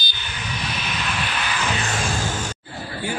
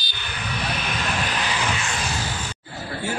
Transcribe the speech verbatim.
(no speech)